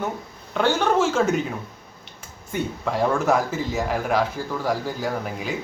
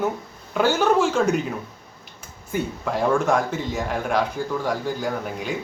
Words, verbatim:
Trailer പോയി കണ്ടിരിക്കണു. C ഇപ്പം അയാളോട് താല്പര്യമില്ല, അയാളുടെ രാഷ്ട്രീയത്തോട് താല്പര്യമില്ല എന്നുണ്ടെങ്കിൽ